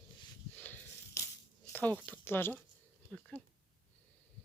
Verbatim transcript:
Tavuk putları. Bakın.